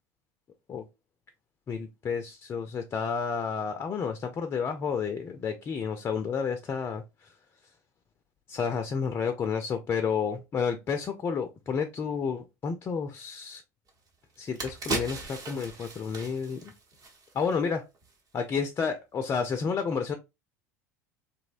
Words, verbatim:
Oh, mil pesos está. Ah, bueno, está por debajo de, de aquí. O sea, un dólar ya está. Sabes, se me enredo con eso, pero bueno, el peso colo, pone tú, ¿cuántos? Si el peso colombiano está como en cuatro mil. Ah, bueno, mira, aquí está, o sea, si hacemos la conversión,